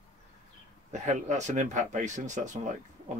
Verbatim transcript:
The hel that's an impact basin, so that's on like on